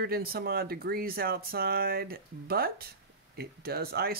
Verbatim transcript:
and some odd degrees outside, but it does ice